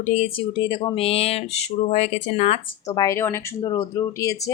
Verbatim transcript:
উঠে গেছি, উঠেই দেখো মেয়ে শুরু হয়ে গেছে নাচ। তো বাইরে অনেক সুন্দর রৌদ্র উঠিয়েছে।